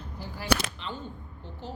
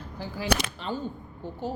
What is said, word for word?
ใครๆนะเอ้าโกโก้